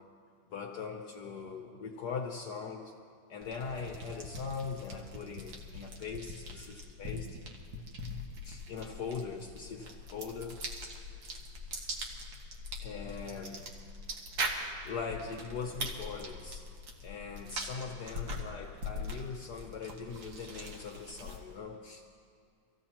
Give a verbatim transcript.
button to record the songs, and then I had the songs and I put it in a paste, specific paste, in a folder, specific folder, and like it was recorded. And some of them, like I knew the song, but I didn't know the names of the song, you know.